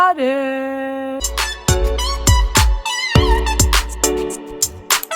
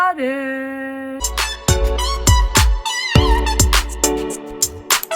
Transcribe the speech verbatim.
Ha det!